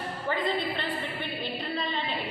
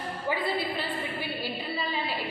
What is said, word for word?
What is the difference between internal and